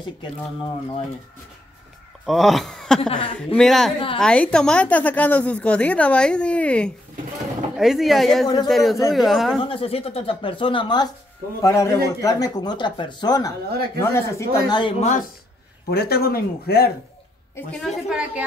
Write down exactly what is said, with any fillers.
Así que no, no, no hay. Oh. ¿Sí? Mira, ahí Tomás está sacando sus cositas, ahí sí. Ahí sí ya, pues ya es criterio suyo, ajá. No necesito otra persona más para revolcarme que... con otra persona. No necesito a nadie más. Por eso tengo a mi mujer. Es pues que no sé para qué.